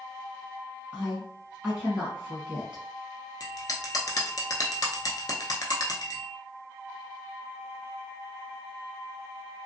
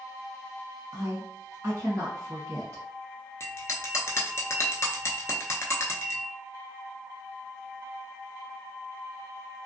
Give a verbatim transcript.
I, I cannot forget.